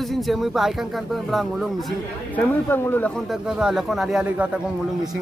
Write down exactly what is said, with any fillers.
Sin semui pa ikan kan pe belang ngulung mising semui pe ngulu lakon tak ka lakon ali ali ka ta ngulung mising